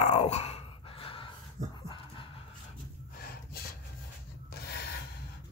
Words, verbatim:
Ow.